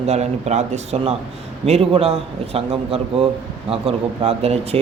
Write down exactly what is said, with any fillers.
ఉండాలని ప్రార్థిస్తున్నా. మీరు కూడా సంఘం కొరకు మా కొరకు ప్రార్థన చేయండి.